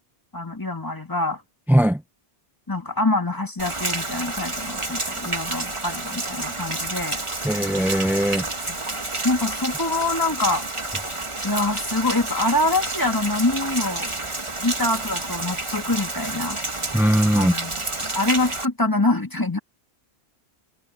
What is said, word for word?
あの岩もあれば、はい。なんか天橋立みたいなタイプのついた岩もあるみたいな感じで、へえ。なんかそこもなんか、いやーすごい、やっぱ荒々しいあの波を見た後だと納得みたいな、うーん。あの、あれが作ったんだな、みたいな。